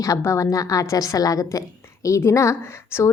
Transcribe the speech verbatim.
ಹಬ್ಬವನ್ನು ಆಚರಿಸಲಾಗುತ್ತೆ. ಈ ದಿನ ಸೂರ್ಯ